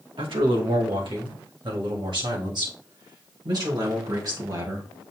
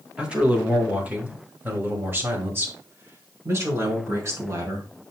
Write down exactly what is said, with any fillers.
After a little more walking and a little more silence, Mister Lemmel breaks the ladder